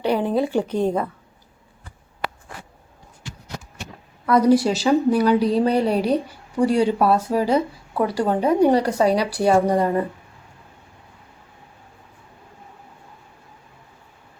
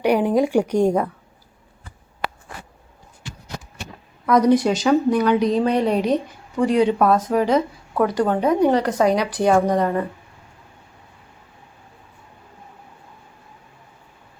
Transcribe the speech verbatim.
ചെയ്യണമെങ്കിൽ ക്ലിക്ക് ചെയ്യുക. അതിനുശേഷം നിങ്ങളുടെ ഇമെയിൽ ഐ ഡി പുതിയൊരു പാസ്വേഡ് കൊടുത്തുകൊണ്ട് നിങ്ങൾക്ക് സൈൻ അപ്പ് ചെയ്യാവുന്നതാണ്.